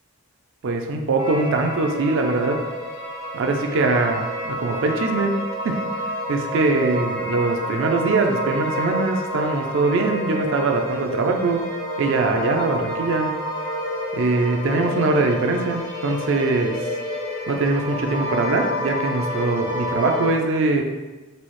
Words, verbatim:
Pues un poco, un tanto, sí, la verdad. Ahora sí que a, a como fue el chisme, es que los primeros días, las primeras semanas estábamos todo bien, yo me estaba adaptando al trabajo, ella allá, a Barranquilla, eh, teníamos una hora de diferencia, entonces no teníamos mucho tiempo para hablar, ya que nuestro, mi trabajo es de